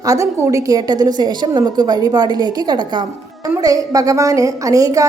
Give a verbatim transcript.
അതും കൂടി കേട്ടതിനു ശേഷം നമുക്ക് വഴിപാടിലേക്ക് കടക്കാം. നമ്മുടെ ഭഗവാന് അനേക